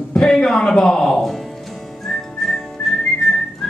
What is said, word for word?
Pig on the ball.